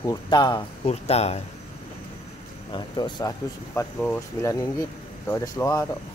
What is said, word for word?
kurta kurta nah, itu seratus empat puluh sembilan ringgit. Tuh ada seloa tuh.